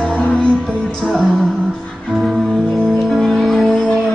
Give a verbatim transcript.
ไปจาก